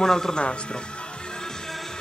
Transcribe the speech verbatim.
Un altro nastro.